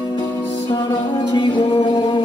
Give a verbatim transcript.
사라지고